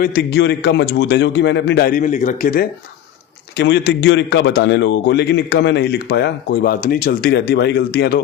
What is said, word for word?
तिग्गी और इक्का मजबूत है, जो कि मैंने अपनी डायरी में लिख रखे थे कि मुझे तिग्गी और इक्का बताने लोगों को, लेकिन इक्का मैं नहीं लिख पाया। कोई बात नहीं, चलती रहती भाई, गलतियाँ तो